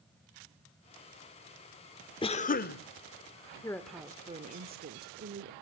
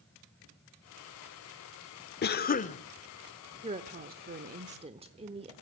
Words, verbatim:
Purified for an instant in the